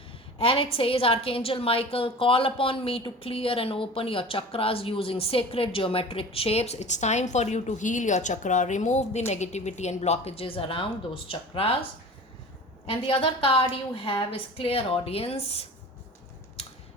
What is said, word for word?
And it says, Archangel Michael, call upon me to clear and open your chakras using sacred geometric shapes. It's time for you to heal your chakra, remove the negativity and blockages around those chakras. And the other card you have is clairaudience.